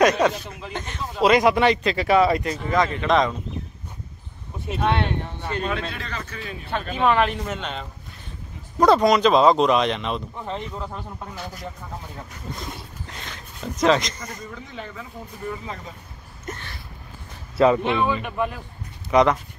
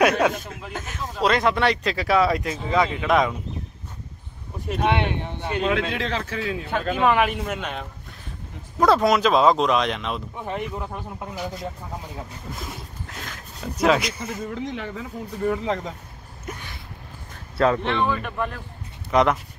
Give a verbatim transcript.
ਉਰੇ ਸੱਦਣਾ ਇੱਥੇ ਕਾ ਇੱਥੇ ਕਾ ਕੇ ਖੜਾ ਉਹਨੂੰ ਸ਼ਕਤੀਮਾਨ ਵਾਲੀ ਨੂੰ ਮਿਲਣ ਆਇਆ ਮੁੰਡਾ ਫੋਨ 'ਚ ਵਾਵਾ ਗੋਰਾ ਆ ਜਾਂਦਾ ਉਦੋਂ ਗੋਰਾ ਸਾਰਾ ਸਾਨੂੰ ਪਤਾ ਨਹੀਂ ਲੱਗਦਾ ਅੱਖਾਂ ਕੰਮ ਨਹੀਂ ਕਰਦਾ ਅੱਛਾ ਬੇਵੜ ਨਹੀਂ ਲੱਗਦਾ ਨਾ ਫੋਨ ਤੇ ਬੇਵੜ ਲੱਗਦਾ ਚੱਲ ਕੋਈ ਨਹੀਂ ਡੱਬਾ ਲਿਓ ਕਾਹਦਾ